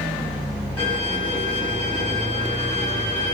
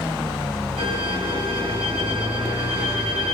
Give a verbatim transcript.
(no speech)